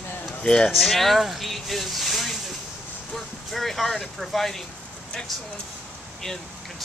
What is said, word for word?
Yes. And he is going to work very hard at providing excellent in